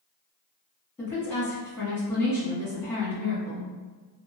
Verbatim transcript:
The prince asked for an explanation of this apparent miracle.